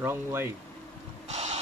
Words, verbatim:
Wrong way.